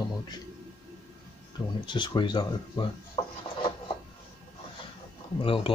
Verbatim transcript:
much. Don't want it to squeeze out everywhere. Put my little